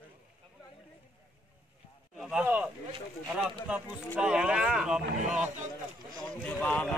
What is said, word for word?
Rakta puspa suramya